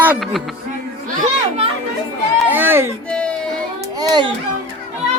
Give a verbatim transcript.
Hey! Hey!